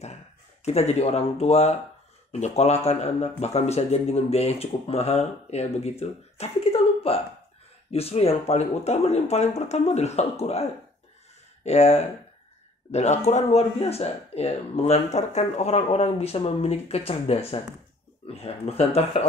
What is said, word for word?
Nah, kita jadi orang tua, menyekolahkan anak, bahkan bisa jadi dengan biaya yang cukup mahal, ya begitu. Tapi kita lupa, justru yang paling utama, yang paling pertama adalah Al-Quran. Ya, dan Al-Quran luar biasa, ya, mengantarkan orang-orang bisa memiliki kecerdasan, ya, mengantarkan